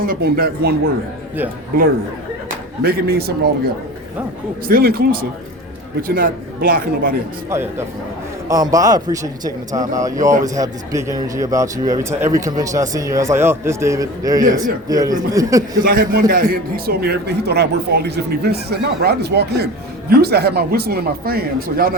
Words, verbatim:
up on that one word. Yeah. Blurred. Make it mean something altogether. Oh, cool. Still inclusive, but you're not blocking nobody else. Oh, yeah, definitely. Um, but I appreciate you taking the time out. You always have this big energy about you. Every time, every convention I see you, I was like, oh, there's David. There he yeah, is. Yeah, there yeah, it is. Because I had one guy, he, he sold me everything. He thought I worked for all these different events. I said, no, bro, I just walk in. Usually I have my whistle and my fan, so y'all know